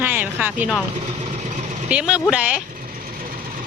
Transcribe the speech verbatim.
ให้ค่ะพี่น้องฝีมือผู้ใด